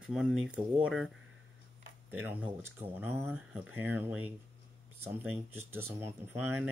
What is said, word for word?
from underneath the water. They don't know what's going on. Apparently, something just doesn't want them flying there.